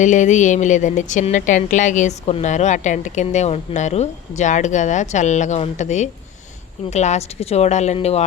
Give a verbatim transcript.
లేదు ఏమీ లేదండి. చిన్న టెంట్ లాగా వేసుకున్నారు. ఆ టెంట్ కిందే ఉంటున్నారు. జాడు కదా, చల్లగా ఉంటుంది. ఇంకా లాస్ట్కి చూడాలండి.